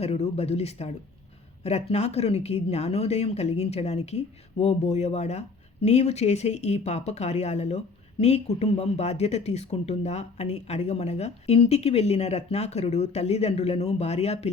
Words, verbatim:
రత్నాకరుడు బదులిస్తాడు. రత్నాకరునికి జ్ఞానోదయం కలిగించడానికి, ఓ బోయవాడా, నీవు చేసే ఈ పాపకార్యాలలో నీ కుటుంబం బాధ్యత తీసుకుంటుందా అని అడగమనగా, ఇంటికి వెళ్ళిన రత్నాకరుడు తల్లిదండ్రులను, భార్యా